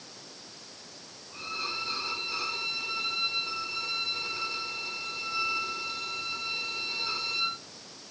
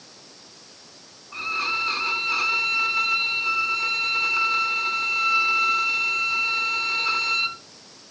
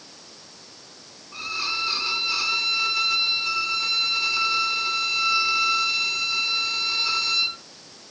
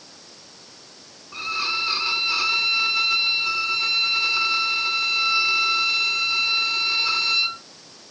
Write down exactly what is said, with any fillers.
(no speech)